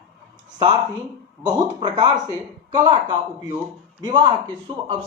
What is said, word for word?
साथ ही बहुत प्रकार से कला का उपयोग विवाह के शुभ अवसर